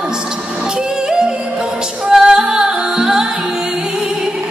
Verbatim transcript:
Keep on trying.